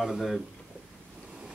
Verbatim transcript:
out of the